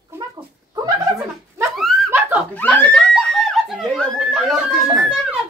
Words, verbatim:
Marco, ¿cómo Marco? Marco, Marco, Marco,